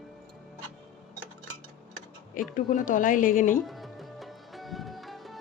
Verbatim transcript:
একটু কোনো তলায় লেগে নেই।